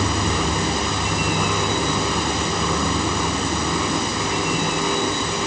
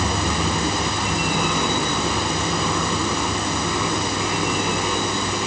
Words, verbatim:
(no speech)